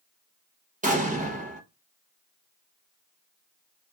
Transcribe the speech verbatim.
(no speech)